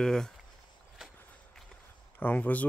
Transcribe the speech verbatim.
Am văzut